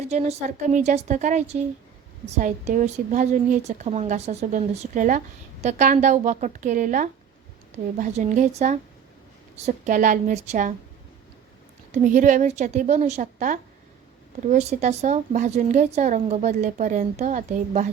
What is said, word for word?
गरजेनुसार कमी जास्त करायची. साहित्य व्यवस्थित भाजून घ्यायचं. खमंग असा सुगंध सुटलेला. तर कांदा उभा कट केलेला तो भाजून घ्यायचा. सुक्या लाल मिरच्या, तुम्ही हिरव्या मिरच्या ते बनवू शकता. तर व्यवस्थित असं भाजून घ्यायचं रंग बदलेपर्यंत. आता हे भाज